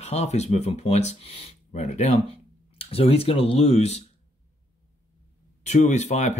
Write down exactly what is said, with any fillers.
half his movement points, round it down. So he's going to lose two of his firepower